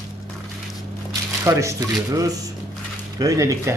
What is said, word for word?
karıştırıyoruz. Böylelikle